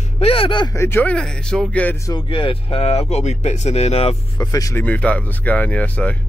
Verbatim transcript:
But yeah, no, enjoying it. It's all good. It's all good. Uh, I've got all my bits in here now. I've officially moved out of the Scania, so